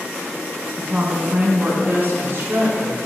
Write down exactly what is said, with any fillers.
The proper framework does construct